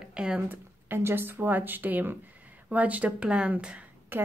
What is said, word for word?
and and just watch them, watch the plant